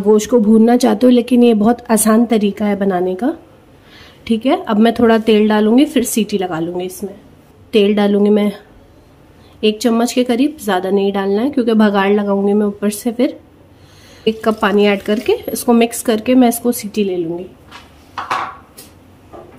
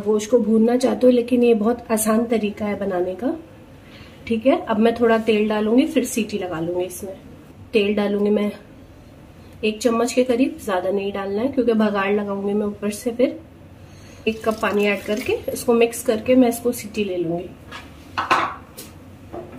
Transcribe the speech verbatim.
गोश्त को भूनना चाहते हो, लेकिन ये बहुत आसान तरीका है बनाने का। ठीक है, अब मैं थोड़ा तेल डालूंगी, फिर सीटी लगा लूंगी। इसमें तेल डालूंगी मैं एक चम्मच के करीब, ज्यादा नहीं डालना है क्योंकि भगाड़ लगाऊंगी मैं ऊपर से। फिर एक कप पानी ऐड करके इसको मिक्स करके मैं इसको सीटी ले लूंगी।